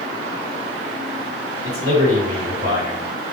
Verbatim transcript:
It's liberty we require.